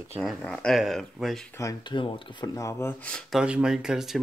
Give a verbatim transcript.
äh, weil ich kein Thema gefunden habe, da ich mein kleines Thema